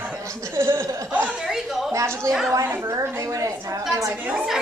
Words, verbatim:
Oh, there you go. Magically underline a verb. They wouldn't. That's like,